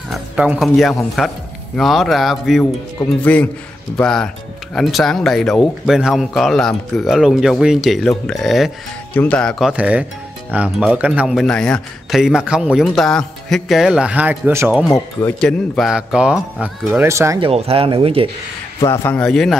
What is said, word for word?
À, trong không gian phòng khách ngó ra view công viên và ánh sáng đầy đủ. Bên hông có làm cửa luôn cho quý anh chị luôn để chúng ta có thể à, mở cánh hông bên này ha. Thì mặt hông của chúng ta thiết kế là hai cửa sổ, một cửa chính và có à, cửa lấy sáng cho cầu thang này quý anh chị. Và phần ở dưới này